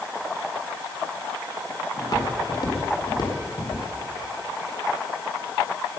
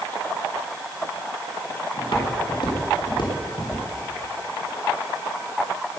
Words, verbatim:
(no speech)